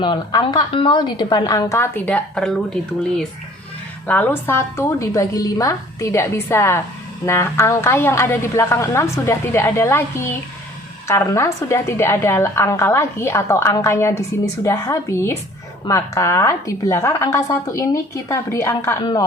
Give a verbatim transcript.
nol. Angka nol di depan angka tidak perlu ditulis. Lalu satu dibagi lima tidak bisa. Nah, angka yang ada di belakang enam sudah tidak ada lagi. Karena sudah tidak ada angka lagi atau angkanya di sini sudah habis, maka di belakang angka satu ini kita beri angka nol.